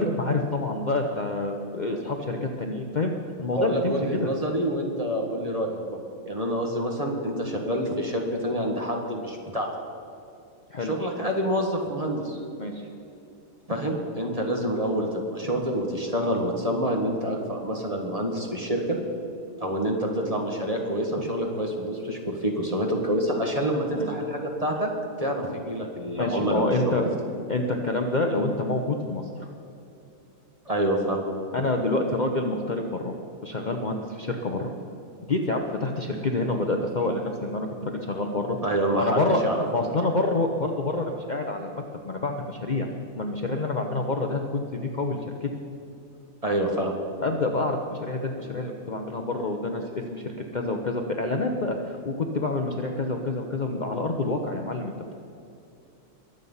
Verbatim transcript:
بتبقى عارف طبعًا بقى أنت أصحاب شركات تانيين فاهم؟ الموضوع هاقول لك بتمشي وجهة كده. نظري وأنت قُل لي رأيك برضه، يعني أنا قصدي مثلًا أنت شغال في شركة تانية عند حد مش بتاعتك، حلو، شغلك عادي موظف مهندس، ماشي، فاهم؟ أنت لازم الأول تبقى شاطر وتشتغل وتسمّع إن أنت أكفأ مثلًا مهندس في الشركة، أو إن أنت بتطلع مشاريع كويسة وشغلك كويس والناس بتشكر فيك وسمعتك كويسة، عشان لمّا تفتح الحاجة بتاعتك تعرف ييجي لك ماشي، ما العملا هو أنت والشغل يفتح. أنت الكلام ده لو أنت موجود في مصر. أيوه فاهمك. أنا دلوقتي راجل مغترب برّه، وشغال مهندس في شركة برّه، جيت يا عم فتحت شركتي هنا وبدأت أسوّق لنفسي إن أنا كنت راجل شغال برّه، أيوه ما ما أنا حدش برّه ما يعرف. أصل أنا برّه برضه برّه أنا مش قاعد على المكتب، ما أنا باعمل مشاريع، ما المشاريع اللي أنا باعملها برّه دي هتكون سي في قوي لشركتي. أيوه فاهمك. أبدأ بقى أعرض المشاريع ديّة، المشاريع اللي كنت باعملها برّه وده أنا اسم شركة كذا وكذا بالإعلانات بقى، وكنت باعمل مشاريع كذا وكذا وكذا على أرض الواقع يا معلم أنت.